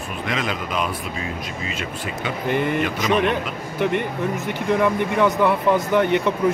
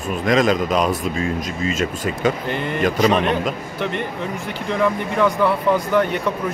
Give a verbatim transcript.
Nerelerde daha hızlı büyüyünce, büyüyecek bu sektör? Ee, Yatırım şöyle, anlamında. Tabii önümüzdeki dönemde biraz daha fazla Y K A projesi